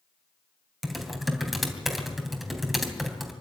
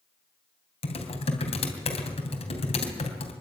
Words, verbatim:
(no speech)